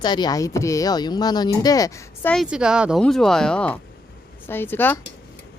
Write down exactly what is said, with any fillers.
짜리 아이들이에요. 육만 원인데 사이즈가 너무 좋아요. 사이즈가